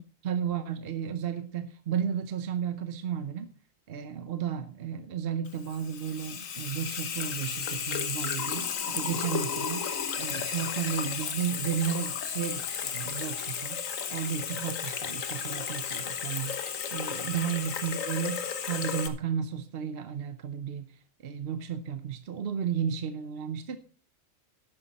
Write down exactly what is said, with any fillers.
Tabii var. Ee, özellikle Barina'da çalışan bir arkadaşım var benim. Ee, o da e, özellikle bazı böyle e, workshoplar oluyor şirketin düzenlediği. İşte geçen mesela e, personel ilgili remunerasyon e, workshopu. Orada iltifat işte, işte falan falan. Ee, daha öncesinde böyle sadece makarna soslarıyla alakalı bir e, workshop yapmıştı. O da böyle yeni şeyler öğrenmişti.